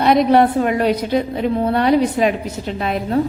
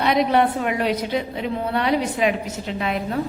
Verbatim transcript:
അര ഗ്ലാസ് വെള്ളം ഒഴിച്ചിട്ട് ഒരു മൂന്നാല് വിസിൽ അടുപ്പിച്ചിട്ടുണ്ടായിരുന്നു.